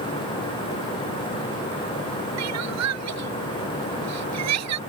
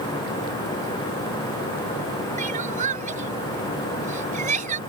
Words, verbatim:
They don't love me. They don't